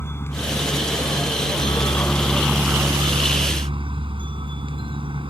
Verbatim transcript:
(no speech)